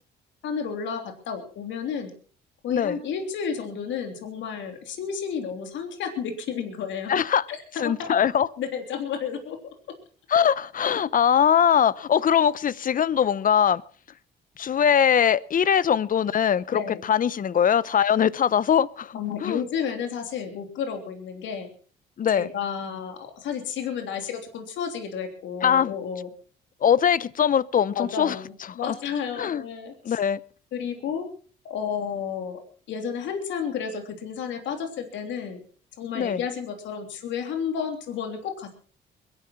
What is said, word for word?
산을 올라갔다 오면은 거의 한 네. 일 주일 정도는 정말 심신이 너무 상쾌한 느낌인 거예요. 진짜요? 네 정말로. 아. 어 그럼 혹시 지금도 뭔가 주에 일 회 정도는 그렇게 네. 다니시는 거예요? 자연을 찾아서? 아 요즘에는 사실 못 그러고 있는 게 네. 제가 어 사실 지금은 날씨가 쪼끔 추워지기도 아 했고 어제 기점으로 또 엄청 맞아요. 추워졌죠. 맞아요. 네. 네. 그리고 어 예전에 한참 그래서 그 등산에 빠졌을 때는 정말 네. 얘기하신 것처럼 주에 한 번 두 번은 꼭 갔